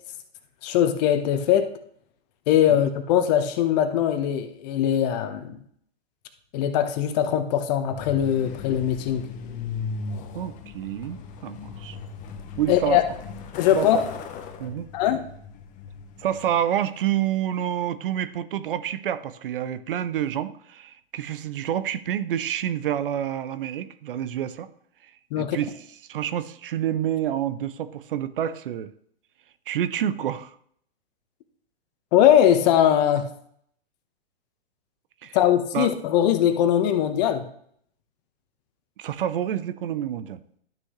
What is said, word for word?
chose qui a été faite. Et euh, je pense que la Chine maintenant, elle est, elle est, euh, elle est taxée juste à trente pour cent après le, après le meeting. Ok, ça marche. Oui, et, ça, euh, je ça, pense. Mhm. Hein? Ça, ça arrange tous nos- tous mes potos dropshippers parce qu'il y avait plein de gens qui faisaient du dropshipping de Chine vers la- l'Amérique, vers les U S A. Et Ok. puis, si- franchement, si tu les mets en deux cents pour cent de taxes, euh, tu les tues, quoi. Ouais, et ça, ça aussi Bah, favorise l'économie mondiale. ça favorise l'économie mondiale.